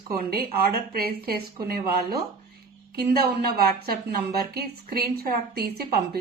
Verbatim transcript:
చేసుకోండి. Order place చేసుకునే వాళ్ళు కింద ఉన్న వాట్సాప్ నంబర్ కి స్క్రీన్ షాట్ తీసి పంపించండి.